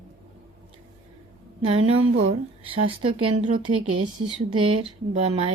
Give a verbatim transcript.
নয় নম্বর, স্বাস্থ্যকেন্দ্র থেকে শিশুদের বা মায়ের